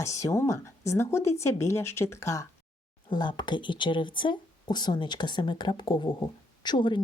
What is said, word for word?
а сьома знаходиться біля щитка. Лапки і черевце у сонечка семикрапкового чорні.